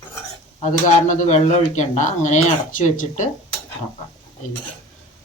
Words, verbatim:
അത് കാരണം അത് വെള്ളം ഒഴിക്കണ്ട, അങ്ങനെ അടച്ചു വെച്ചിട്ട് നോക്കാം.